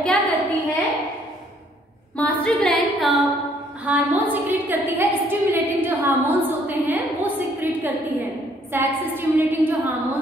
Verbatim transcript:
क्या करती है, मास्टर ग्लैंड का हार्मोन सिक्रेट करती है, स्टिमुलेटिंग जो हार्मोन्स होते हैं वो सिक्रेट करती है। सेक्स स्टिमुलेटिंग जो हार्मोन